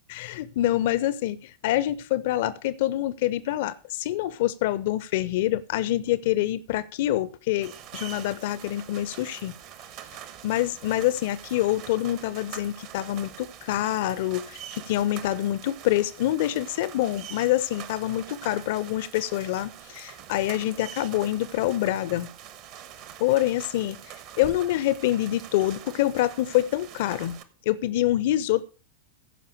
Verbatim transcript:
Não, mas assim, aí a gente foi para lá porque todo mundo queria ir para lá. Se não fosse para o Dom Ferreiro, a gente ia querer ir para Kyo, porque Jonadab tava querendo comer sushi. Mas, mas assim, a Kyo, todo mundo tava dizendo que tava muito caro, que tinha aumentado muito o preço. Não deixa de ser bom, mas assim, tava muito caro para algumas pessoas lá. Aí a gente acabou indo para o Braga. Porém, assim, eu não me arrependi de todo, porque o prato não foi tão caro. Eu pedi um risoto.